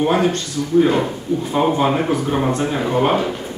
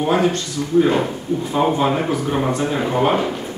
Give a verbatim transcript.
Powołanie przysługuje od uchwał walnego zgromadzenia koła